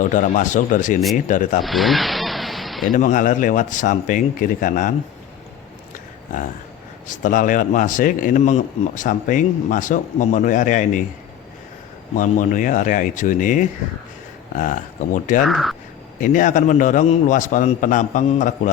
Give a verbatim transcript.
Udara masuk dari sini, dari tabung. Ini mengalir lewat samping kiri kanan. Nah, setelah lewat masuk, ini samping masuk memenuhi area ini, memenuhi area hijau ini. Nah, kemudian ini akan mendorong luas penampang regulator.